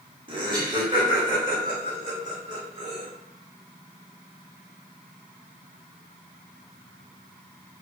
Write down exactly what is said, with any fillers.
(no speech)